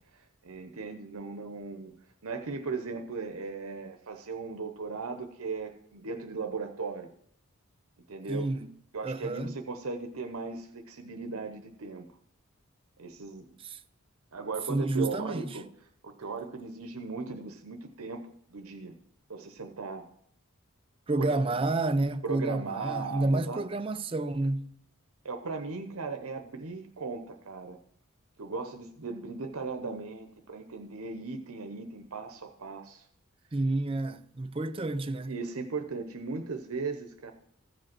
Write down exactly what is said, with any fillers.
É, entende? Não, não, não é que ele, por exemplo, é, é fazer um doutorado que é dentro de laboratório, entendeu? Sim. Eu acho que ali você Aham. consegue ter mais flexibilidade de tempo. Esses, agora, quando Sim, é justamente. teórico, o teórico ele exige muito de você, muito tempo do dia para você sentar, Programar, né? Programar, ainda programar, mais exato. programação, né? É, para mim, cara, é abrir conta, cara. Eu gosto de, de abrir detalhadamente para entender item a item, passo a passo. Sim, é importante, né? E isso é importante. E muitas vezes, cara.